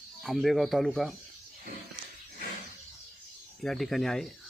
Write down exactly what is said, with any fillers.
आंबेगाव तालुका या ठिकाणी आहे।